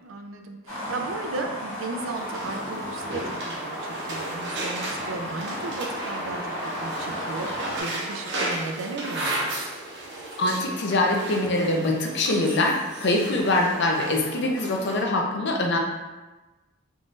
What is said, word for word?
Anladım. Ya, bu arada denizaltı arkeolojisi de çok ilgimi çekiyor. Onu sormak istiyorum. Hangi tür atıklar daha çok ilgimi çekiyor? Ve bu keşiflerin nedeni ne? Antik ticaret gemileri ve batık şehirler, kayıp uygarlıklar ve eski deniz rotaları hakkında önemli